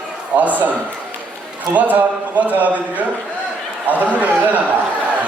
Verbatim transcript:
Aslan. Kubat abi, Kubat abi diyor. Adını da öğren ama.